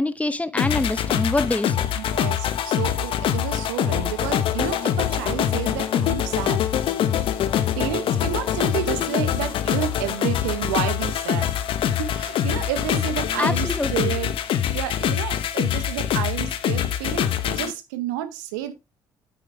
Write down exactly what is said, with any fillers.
Communication and understanding. What do you say? Yes, so it was so right because you know if a child says that I'm sad, parents cannot simply just say that you know everything why be sad. You know if they say that I am Absolutely. scared, yeah, you know if they say that I am scared, parents just cannot say